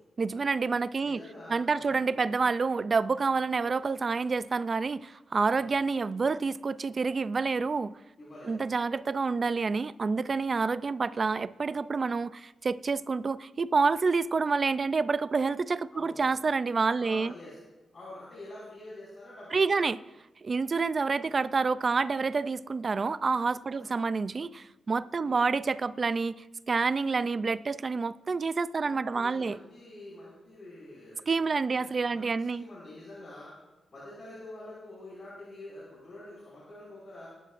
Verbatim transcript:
నిజమేనండి. మనకి అంటారు చూడండి పెద్దవాళ్ళు, డబ్బు కావాలని ఎవరో ఒకళ్ళు సాయం చేస్తాను కానీ, ఆరోగ్యాన్ని ఎవ్వరు తీసుకొచ్చి తిరిగి ఇవ్వలేరు. అంత జాగ్రత్తగా ఉండాలి అని. అందుకని ఆరోగ్యం పట్ల ఎప్పటికప్పుడు మనం చెక్ చేసుకుంటూ, ఈ పాలిసీలు తీసుకోవడం వల్ల ఏంటంటే, ఎప్పటికప్పుడు హెల్త్ చెకప్‌లు కూడా చేస్తారండి వాళ్ళే. ఫ్రీగానే. ఇన్స్యూరెన్స్ ఎవరైతే కడతారో, కార్డ్ ఎవరైతే తీసుకుంటారో, ఆ హాస్పిటల్‌కి సంబంధించి మొత్తం బాడీ చెకప్‌లని, స్కానింగ్‌లని, బ్లడ్ టెస్ట్‌లని మొత్తం చేసేస్తారనమాట వాళ్ళే. స్కీములండి అసలు ఇలాంటియన్నీ.